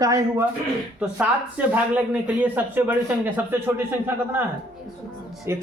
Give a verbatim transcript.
तय हुआ। तो सात से भाग लगने के लिए सबसे बड़ी संख्या सबसे छोटी संख्या कितना है?